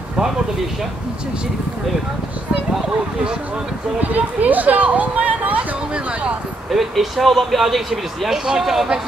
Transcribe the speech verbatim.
Var mı orada bir eşya? Evet. Ha, o okey var. Eşya olmayan ağaç. Eşya olmayan ağaç. Evet, eşya olan bir ağaca geçebilirsin. Yani şu anki